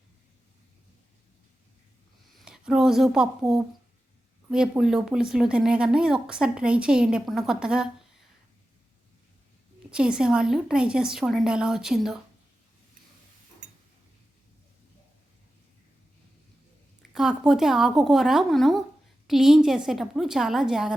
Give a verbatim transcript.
రోజు పప్పు వేపుళ్ళు పులుసులు తినే కన్నా ఇది ఒక్కసారి ట్రై చేయండి. ఎప్పుడన్నా కొత్తగా చేసేవాళ్ళు ట్రై చేసి చూడండి ఎలా వచ్చిందో. కాకపోతే ఆకుకూర మనం క్లీన్ చేసేటప్పుడు చాలా జాగ్రత్త